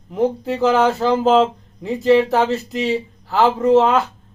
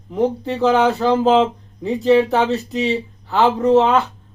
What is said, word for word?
মুক্তি করা সম্ভব। নিচের তাবিজটি হাবরু আহ